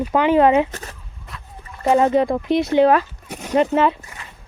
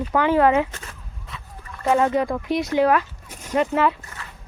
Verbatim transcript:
પાણી વાળે પહેલાં ગયો તો ફિશ લેવા રત્નાર